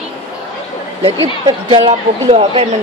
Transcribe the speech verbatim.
Lagi pok dalam pok lo apa